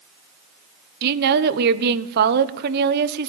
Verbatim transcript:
Do you know that we are being followed, Cornelius? He